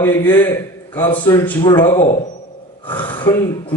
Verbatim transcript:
에게 값을 지불하고 큰